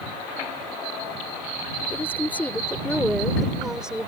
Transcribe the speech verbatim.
It is conceded that nowhere could pass over